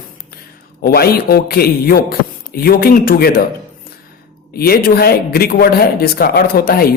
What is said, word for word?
Y O के योक, योकिंग together, ये जो है ग्रीक वर्ड है जिसका अर्थ होता है